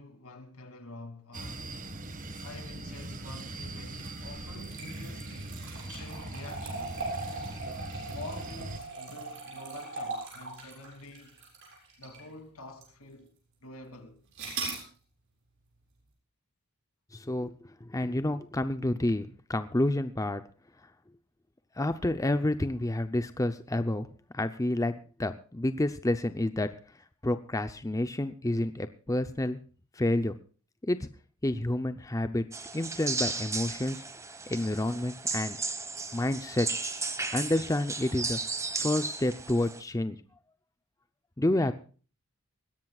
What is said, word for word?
one paragraph or five inches was given. Open series chain reaction. Small things build momentum and suddenly the whole task feels doable. So, and you know, coming to the conclusion part, after everything we have discussed above, I feel like the biggest lesson is that procrastination isn't a personal failure. It's a human habit influenced by emotions, environment, and mindset. Understand it is the first step towards change. Do you have